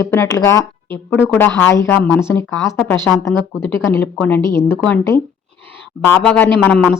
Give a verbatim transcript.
చెప్పినట్లుగా ఎప్పుడు కూడా హాయిగా మనసుని కాస్త ప్రశాంతంగా కుదుటిగా నిలుపుకోండి. ఎందుకు అంటే బాబా గారిని మనం మనసు